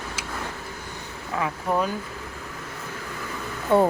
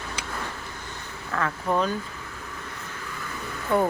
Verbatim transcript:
এখন ও